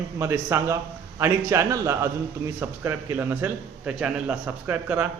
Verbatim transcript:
मध्ये सांगा आणि चॅनलला अजून तुम्ही सबस्क्राइब केलं नसेल तर चॅनलला सबस्क्राइब करा